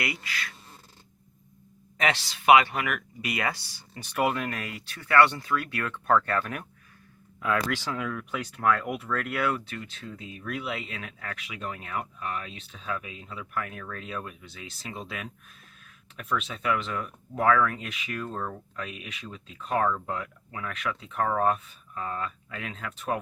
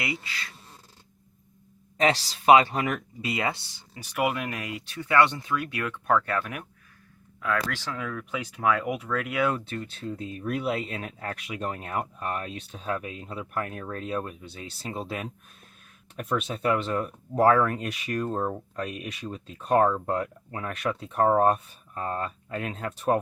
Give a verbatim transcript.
H S five hundred B S, installed in a two thousand three Buick Park Avenue. I recently replaced my old radio due to the relay in it actually going out. Uh, I used to have a, another Pioneer radio, which was a single D I N. At first I thought it was a wiring issue or a issue with the car, but when I shut the car off, uh, I didn't have twelve